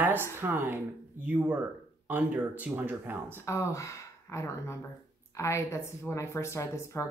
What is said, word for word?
Last time you were under two hundred pounds? Oh, I don't remember. I, that's when I first started this program.